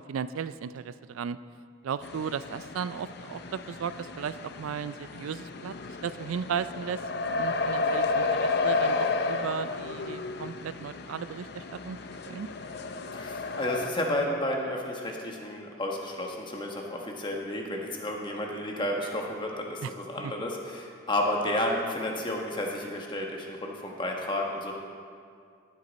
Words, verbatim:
finanzielles Interesse dran. Glaubst du, dass das dann oft auch dafür sorgt, dass vielleicht auch mal ein seriöses Blatt sich dazu hinreißen lässt, ein finanzielles Interesse dann doch über die komplett neutrale Berichterstattung zu stellen? Also das ist ja bei, bei den Öffentlich-Rechtlichen ausgeschlossen, zumindest auf offiziellen Weg. Wenn jetzt irgendjemand illegal bestochen wird, dann ist das was anderes. Aber deren Finanzierung ist ja sichergestellt durch den Rundfunkbeitrag und so